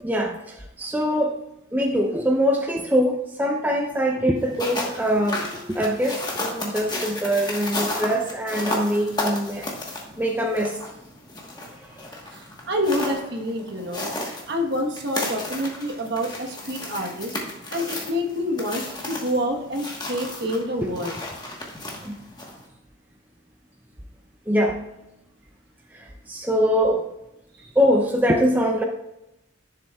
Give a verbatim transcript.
Yeah, so me too. So mostly through. Sometimes I get the post uh, a gift just with the remember dress and uh, make a me- make a mess. I know that feeling, you know. I once saw a documentary about a street artist and it made me want to go out and spray paint the walls. Yeah. So oh, so that will sound like